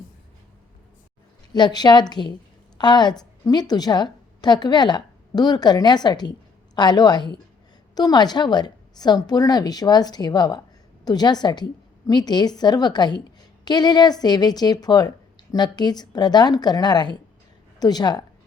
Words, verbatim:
लक्षात घे, आज मी तुझ्या थकव्याला दूर करण्यासाठी आलो आहे. तू माझ्यावर संपूर्ण विश्वास ठेवावा. तुझ्यासाठी मी ते सर्व काही केलेल्या सेवेचे फळ नक्कीच प्रदान करणार आहे. तुझ्या